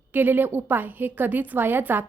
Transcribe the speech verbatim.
केलेले उपाय हे कधीच वाया जात